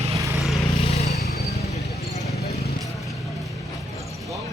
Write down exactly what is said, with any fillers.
(no speech)